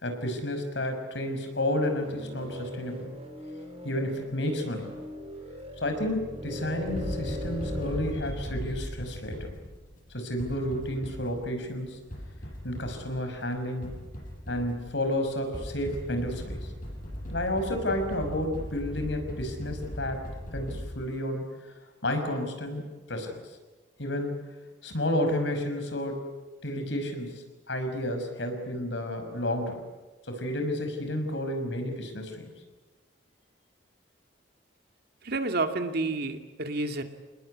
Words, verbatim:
A business that drains all energy is not sustainable, even if it makes money. So I think designing systems early helps reduce stress later. So simple routines for operations and customer handling and follows up save mental space. And I also try to avoid building a business that depends fully on my constant presence. Even small automations or delegations ideas help in the long run. So freedom is a hidden goal in many business dreams. Freedom is often the reason